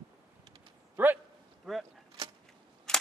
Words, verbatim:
Threat. Threat.